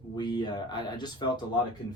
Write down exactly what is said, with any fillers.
we uh, I, I just felt a lot of confusion